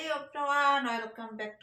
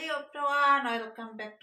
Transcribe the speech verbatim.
Hey everyone, welcome back